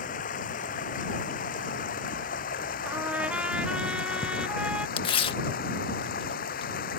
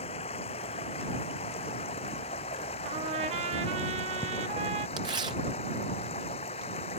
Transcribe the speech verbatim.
(no speech)